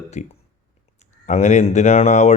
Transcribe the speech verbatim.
എത്തി. അങ്ങനെ എന്തിനാണ് ആ